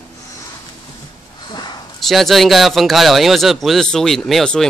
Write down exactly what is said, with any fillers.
现在这应该要分开了，因为这不是输赢，没有输赢。